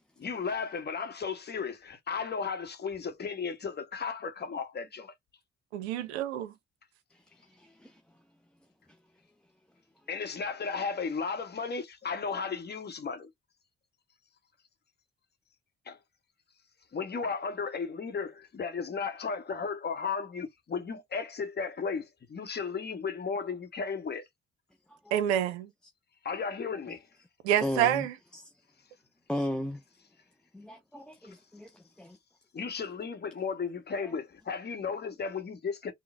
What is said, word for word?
You laughing, but I'm so serious. I know how to squeeze a penny until the copper come off that joint. You do. And it's not that I have a lot of money. I know how to use money. When you are under a leader that is not trying to hurt or harm you, when you exit that place, you should leave with more than you came with. Amen. Are y'all hearing me? Yes, mm. sir. Mm. You should leave with more than you came with. Have you noticed that when you disconnect